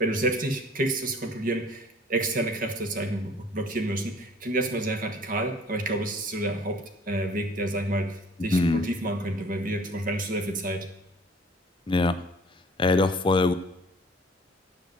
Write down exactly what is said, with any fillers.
wenn du selbst nicht kriegst, das kontrollieren, externe Kräfte das, sag ich mal, blockieren müssen. Klingt erstmal sehr radikal, aber ich glaube, es ist so der Hauptweg, äh, der, sag ich mal, dich mhm. produktiv machen könnte, weil wir zum Beispiel nicht so sehr viel Zeit. Ja, ey, doch voll